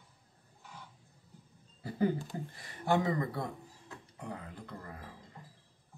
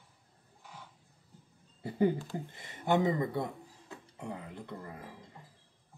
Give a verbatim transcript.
I remember going, all right, look around.